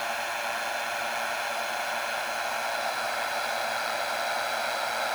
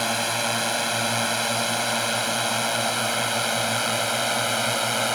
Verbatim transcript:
(no speech)